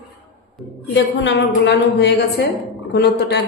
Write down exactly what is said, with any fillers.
দেখুন আমার গোলানো হয়ে গেছে, ঘনত্বটা